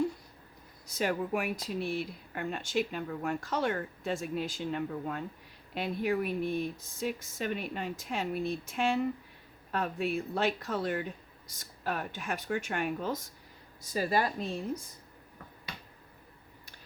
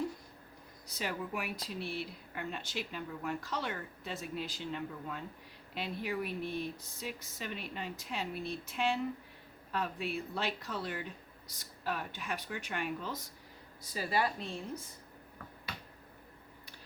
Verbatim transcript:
So we're going to need, I'm not shape number one, color designation number one. And here we need six, seven, eight, nine, ten. We need ten of the light colored uh, to half square triangles. So that means